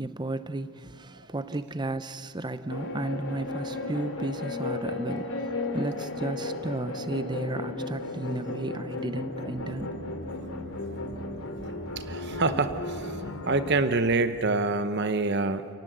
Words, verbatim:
a poetry pottery class right now, and my first few pieces are uh, well, let's just uh, say they're abstract in a way I didn't intend. I can relate. Uh, my uh,